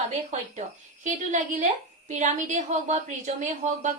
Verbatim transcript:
বাবে সত্য। সেইটো লাগিলে পিৰামিডে হওক বা প্ৰিজমে হওক বা